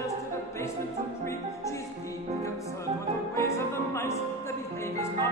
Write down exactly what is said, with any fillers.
to the basement to creep. She's peeping observed with the ways of the mice. The behavior's not